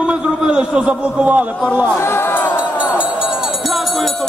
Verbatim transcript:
Ми зробили, що заблокували парламент. Дякую.